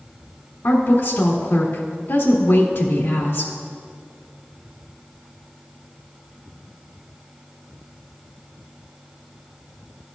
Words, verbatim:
Our bookstall clerk doesn't wait to be asked.